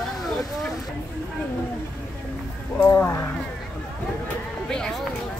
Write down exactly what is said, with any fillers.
Wah.